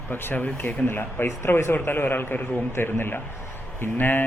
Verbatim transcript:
പക്ഷെ അവർ കേൾക്കുന്നില്ല. പൈസ എത്ര പൈസ കൊടുത്താലും ഒരാൾക്ക് ഒരു റൂം തരുന്നില്ല. പിന്നെ